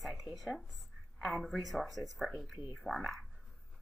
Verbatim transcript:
citations and resources for A P A format.